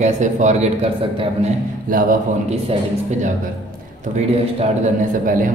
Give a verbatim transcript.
कैसे फॉरगेट कर सकते हैं अपने लावा फ़ोन की सेटिंग्स पे जाकर। तो वीडियो स्टार्ट करने से पहले